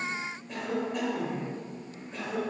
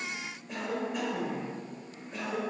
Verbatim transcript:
(no speech)